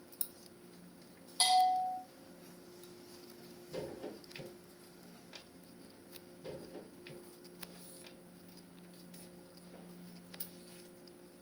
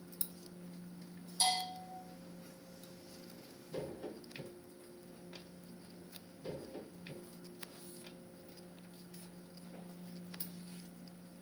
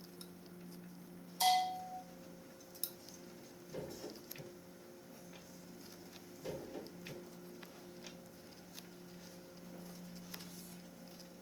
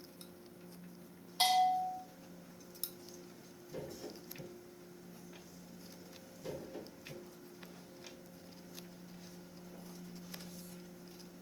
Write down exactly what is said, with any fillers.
(no speech)